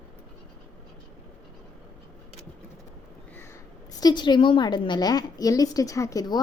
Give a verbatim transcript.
stitch remove ಮಾಡಿದ್ಮೇಲೆ ಎಲ್ಲಿ stitch ಹಾಕಿದ್ವೋ